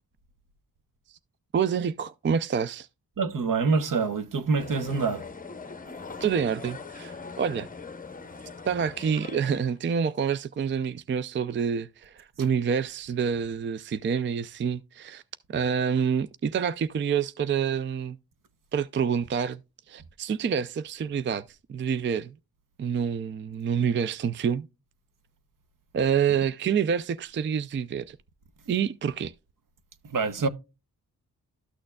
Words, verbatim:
Boas, Henrico, como é que estás? Está tudo bem, Marcelo. E tu como é que tens andado? Tudo em ordem. Olha, estava aqui, tive uma conversa com uns amigos meus sobre universos de, de cinema e assim, ahm, e estava aqui curioso para, para te perguntar se tu tivesse a possibilidade de viver num, num universo de um filme, ah, que universo é que gostarias de viver? E porquê? Bem, são,